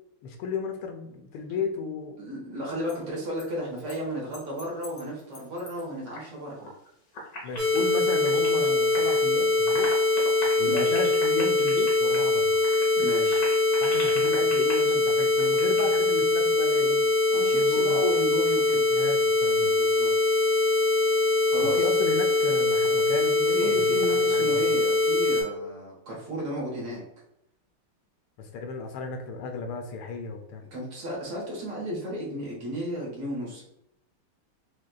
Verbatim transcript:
مش كل يوم هنفطر في البيت و لا خلي بالك، كنت لسه اقول لك كده، احنا في ايام هنتغدى بره وهنفطر بره وهنتعشى بره. ماشي، قول مثلا لو هم سبع ايام يبقى ثلاث ايام في البيت واربعه بره. ماشي، احنا محتاجين اكل ايه مثلا بتاع حاجات من غير بقى الحاجات اللي سناكس بقى اللي هي ايه شيبسي بقى واندومي وكده. خلاص، في اصلا هناك مكان في في هناك اسمه ايه، في كارفور ده موجود هناك، بس تقريبا الاسعار هناك تبقى اغلى بقى سياحيه وبتاع. كنت سالت اسامه قال لي الفرق جنيه جنيه جنيه ونص.